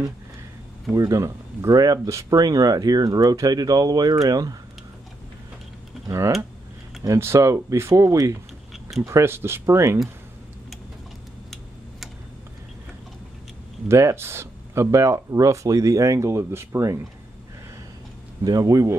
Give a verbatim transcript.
We're going to grab the spring right here and rotate it all the way around. Alright, and so before we compress the spring, that's about roughly the angle of the spring. Now we will